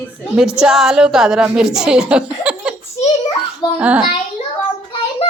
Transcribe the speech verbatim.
మిర్చాలు కాదురా మిర్చీలు.